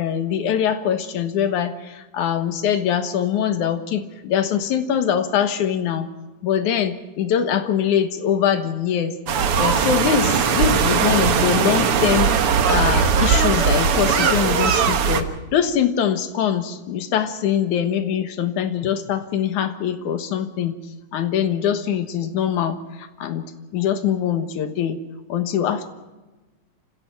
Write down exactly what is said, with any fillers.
in the earlier questions, whereby um said there are some ones that will keep there are some symptoms that will start showing now, but then it just accumulates over the years. Yeah, so this this is one of the long term uh, issues that it causes when you don't sleep well. Those symptoms comes, you start seeing them, maybe sometimes you just start feeling heartache or something, and then you just feel it is normal, and you just move on with your day until after